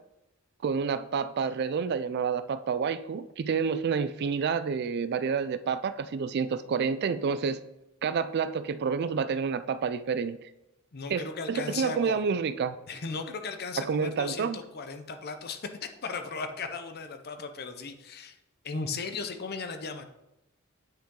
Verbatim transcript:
con una papa redonda llamada la papa waiku. Aquí tenemos una infinidad de variedades de papa, casi doscientas cuarenta, entonces cada plato que probemos va a tener una papa diferente. No Es, creo que es, es alcance una a comida muy rica no creo que alcance a a comer comer tanto. doscientos cuarenta platos para probar cada una de las papas, pero sí. ¿En serio se comen a las llamas?